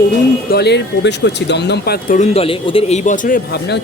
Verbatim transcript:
তরুণ দলের প্রবেশ করছি, দমদম পার্ক তরুণ দলে। ওদের এই বছরের ভাবনা